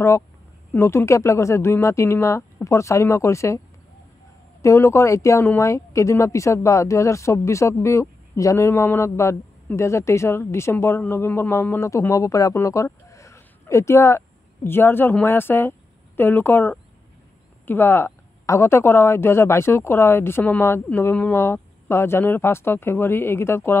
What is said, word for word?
ধৰক নতুনকৈ এপ্লাই কৰিছে দুই মাহ তিনি মাহ ওপৰত চাৰি মাহ কৰিছে তেওঁলোকৰ এতিয়া নুমাই কেইদিনমান পিছত বা দুহেজাৰ চৌব্বিছত বি জানুৱাৰী মাহমানত বা দুহেজাৰ তেইছৰ ডিচেম্বৰ নৱেম্বৰ মাহমানতো সোমাব পাৰে আপোনালোকৰ এতিয়া যাৰ যাৰ সোমাই আছে তেওঁলোকৰ কিবা আগতে কৰা হয় দুহেজাৰ বাইছত কৰা হয় ডিচেম্বৰ মাহ নৱেম্বৰ মাহত বা জানুৱাৰী ফাৰ্ষ্টত ফেব্ৰুৱাৰী এইকেইটাত কৰা